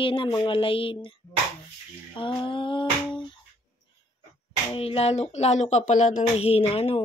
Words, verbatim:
na mga lain. Ah, ay lalo, lalo ka pala nanghihina, ano?